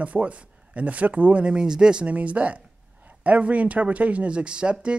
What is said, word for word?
and forth. And the fiqh ruling, it means this and it means that. Every interpretation is accepted